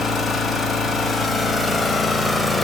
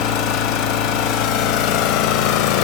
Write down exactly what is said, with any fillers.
(no speech)